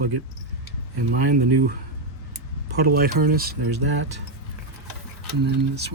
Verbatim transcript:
plug it in mine, the new Puddle Light harness. There's that. And then this one.